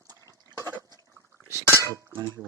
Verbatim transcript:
Sikap lang siya.